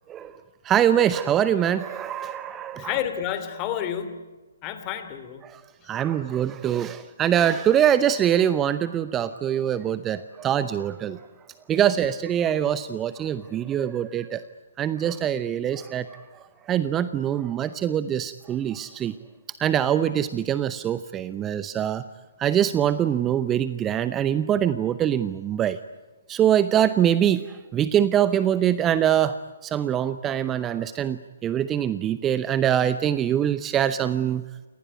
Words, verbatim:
Hi Umesh, how are you, man? Hi Rukraj, how are you? I'm fine too, bro. I'm good too. And uh, today I just really wanted to talk to you about that Taj Hotel because yesterday I was watching a video about it and just I realized that I do not know much about this full history and how it is become uh, so famous. Uh, I just want to know very grand and important hotel in Mumbai. So I thought maybe we can talk about it and uh, some long time and understand everything in detail. And uh, I think you will share some